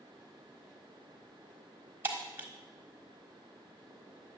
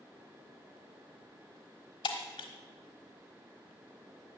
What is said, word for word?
(no speech)